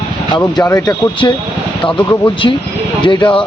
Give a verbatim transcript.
এবং যারা এটা করছে তাদেরকে বলছি যে এটা